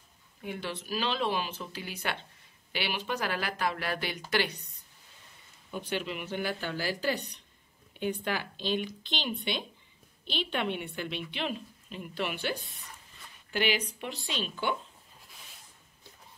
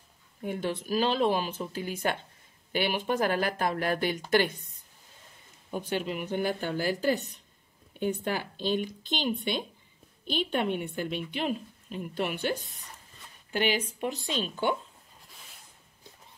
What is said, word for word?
El dos no lo vamos a utilizar. Debemos pasar a la tabla del tres. Observemos en la tabla del tres. Está el quince y también está el veintiuno. Entonces, tres por cinco